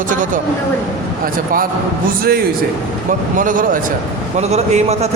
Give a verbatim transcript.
হচ্ছে কত? আচ্ছা পার বুঝলেই হয়েছে মনে করো। আচ্ছা মনে করো এই মাথা